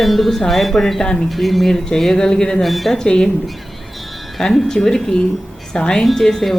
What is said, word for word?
అందుకు సహాయపడటానికి మీరు చేయగలిగినదంతా చేయండి, కానీ చివరికి సాయం చేసే